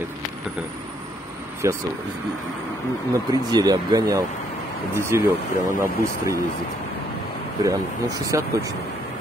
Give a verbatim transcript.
Сейчас на пределе обгонял дизелек, прямо на быстро ездит. Прям, ну, шестьдесят точно.